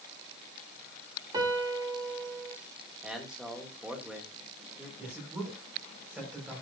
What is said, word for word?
And so, forthwith, he... Yes, it will. Set the